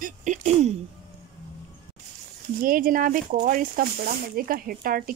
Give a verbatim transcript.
ये जनाब एक और इसका बड़ा मज़े का हिट आर्टिकल